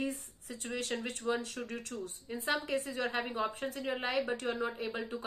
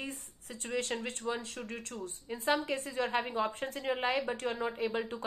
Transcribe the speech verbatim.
these situation, which one should you choose? In some cases, you are having options in your life, but you are not able to